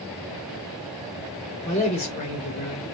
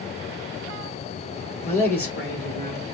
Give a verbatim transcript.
My leg is sprained, bro.